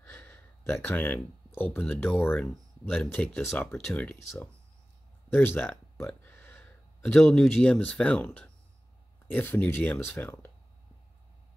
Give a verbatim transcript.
that kind of opened the door and let him take this opportunity. So there's that. But until a new G M is found, if a new G M is found,